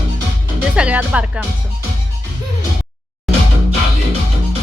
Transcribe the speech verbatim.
ते सगळ्यात बारकं आमचं.